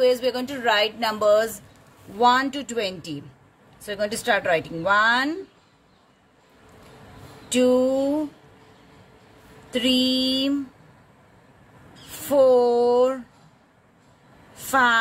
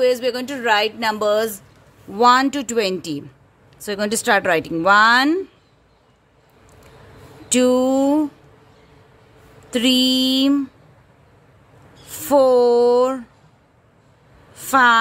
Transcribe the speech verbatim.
is we're going to write numbers one to twenty. So we're going to start writing one, two, three, four, five.